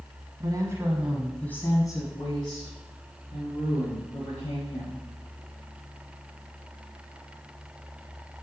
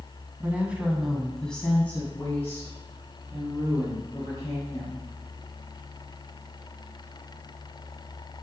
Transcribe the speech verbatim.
But after a moment, the sense of waste and ruin overcame him.